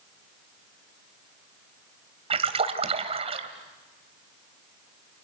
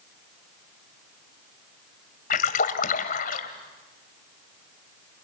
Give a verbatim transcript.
(no speech)